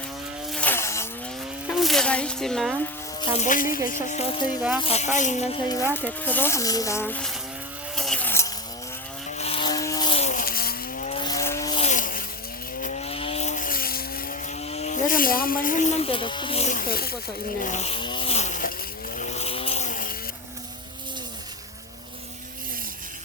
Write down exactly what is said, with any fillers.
형제가 있지만 다 멀리 계셔서 저희가 가까이 있는 저희가 대표로 합니다. 여름에 한번 했는데도 풀이 이렇게 우거져 있네요.